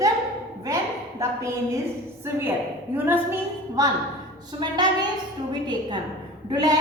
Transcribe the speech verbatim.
when the pain is severe. Unus means one. Sumanda means to be taken. Dula